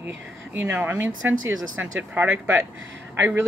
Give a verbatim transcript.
you know, I mean, Scentsy is a scented product, but I really